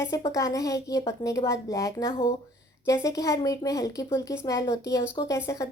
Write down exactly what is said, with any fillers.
ऐसे पकाना है कि ये पकने के बाद ब्लैक ना हो। जैसे कि हर मीट में हल्की फुल्की स्मेल होती है, उसको कैसे ख़त्म